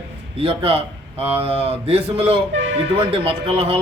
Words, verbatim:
ఈ యొక్క దేశంలో ఇటువంటి మత కలహాలు